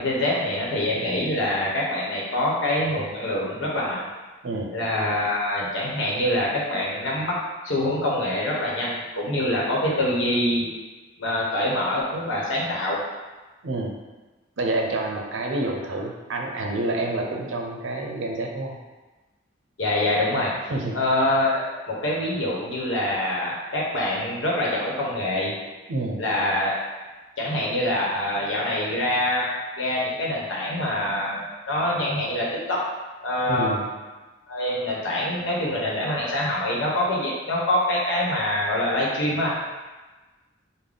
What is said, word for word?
Trên test này thì em nghĩ là các bạn này có cái nguồn năng lượng rất là mạnh. Ừ. Là chẳng hạn như là các bạn nắm bắt xu hướng công nghệ rất là nhanh, cũng như là có cái tư duy mà cởi mở và sáng tạo. Ừ. Bây giờ em cho một cái ví dụ thử. Anh hình như là em là cũng trong cái Gen Z đúng không? Dạ dạ đúng rồi. ờ, một cái ví dụ như là các bạn rất là giỏi công nghệ. Ừ. Là chẳng hạn như là uh, dạo này ra ra những cái nền tảng mà nó chẳng hạn như là TikTok, uh, ừ. nền tảng nói chung là nền tảng mạng xã hội, nó có cái gì nó có cái cái mà gọi là livestream á.